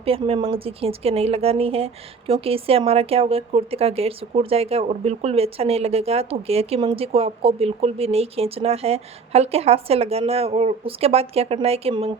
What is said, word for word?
पे हमें मंगजी खींच के नहीं लगानी है, क्योंकि इससे हमारा क्या होगा, कुर्ते का घेर सिकुड़ जाएगा और बिल्कुल भी अच्छा नहीं लगेगा। तो घेर की मंगजी को आपको बिल्कुल भी नहीं खींचना है, हल्के हाथ से लगाना। और उसके बाद क्या करना है कि